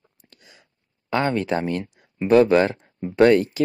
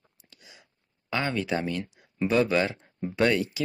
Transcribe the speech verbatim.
A vitamini, B bir, B ikki